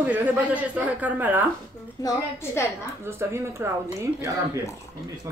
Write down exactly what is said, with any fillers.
Mówię, że chyba też jest trochę karmela. No, cztery. Zostawimy Klaudii. Ja dam pięć.